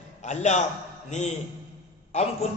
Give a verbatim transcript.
അല്ല നീ അം